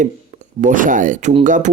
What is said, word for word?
বসায় চুঙ্গাপুর